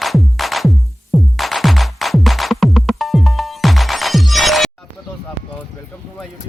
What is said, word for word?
आपका दोस्त आपका वेलकम टू माय यूट्यूब